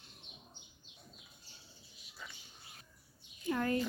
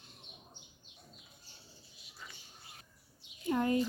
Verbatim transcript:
আর এই